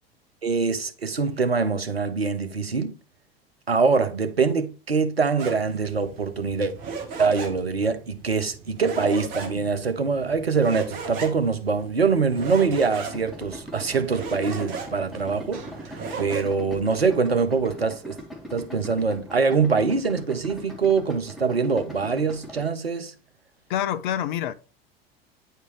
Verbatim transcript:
Es, es un tema emocional bien difícil. Ahora, depende qué tan grande es la oportunidad, yo lo diría, y qué es, y qué país también. Hasta como hay que ser honestos, tampoco nos vamos. Yo no me, no me iría a ciertos, a ciertos países para trabajo, pero no sé, cuéntame un poco. ¿Estás, estás pensando en, ¿hay algún país en específico? ¿Cómo se está abriendo varias chances? Claro, claro, mira.